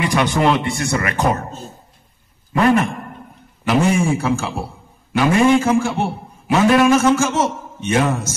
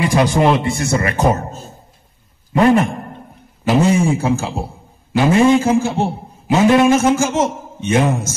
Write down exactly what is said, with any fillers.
Itaso, this is a record. Mana? Namay kam kabo. Namay kam kabo. Mandarang na kam kabo. Yes.